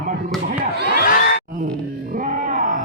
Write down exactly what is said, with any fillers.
আমার ভাইয়া